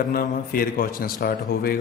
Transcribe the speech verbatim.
करना वा फिर क्वेश्चन स्टार्ट होवेगा।